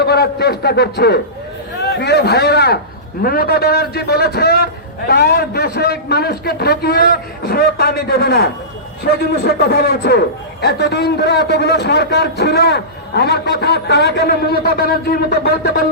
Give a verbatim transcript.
করার চেষ্টা করছে। প্রিয় ভাইয়েরা, মমতা ব্যানার্জি বলেছে তার দেশে মানুষকে ঠকিয়ে সে পানি দেবে না, সেই জন্য সে কথা বলছে। এতদিন ধরে এতগুলো সরকার ছিল, আমার কথা তারা কেন মমতা ব্যানার্জির মতো বলতে পারল?